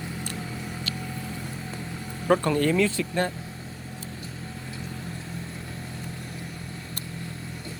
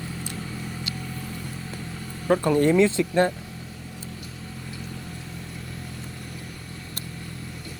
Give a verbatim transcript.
รถของ A Music นะ